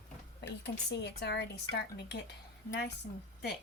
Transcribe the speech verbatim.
But you can see it's already starting to get nice and thick.